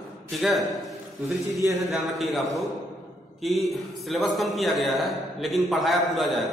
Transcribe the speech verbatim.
ठीक है। दूसरी चीज ये है, ध्यान रखिएगा आप लोग कि सिलेबस कम किया गया है लेकिन पढ़ाया पूरा जाएगा।